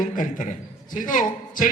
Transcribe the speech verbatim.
ಕರೀತಾರೆ. ಸೊ ಇದು